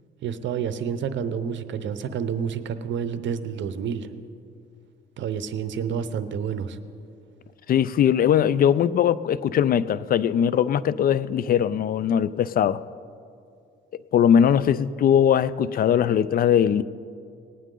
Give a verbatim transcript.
Ellos todavía siguen sacando música, llevan sacando música como el- desde el dos mil. Todavía siguen siendo bastante buenos. Sí, sí, eh, bueno, yo muy poco escucho el metal, o sea, yo- mi rock más que todo es ligero, no, no el pesado. Eh, Por lo menos no sé si tú has escuchado las letras de